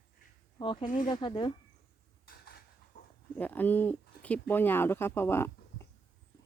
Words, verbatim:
พอแค่นี้เด้อค่ะเด้อเดี๋ยวอันคลิปโบยาวด้วยค่ะเพราะว่า